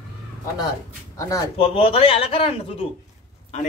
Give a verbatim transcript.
අනාරි අනාරි පොතේ අල කරන්න සුදු